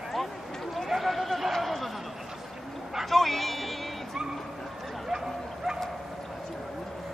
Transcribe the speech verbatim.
好，周一。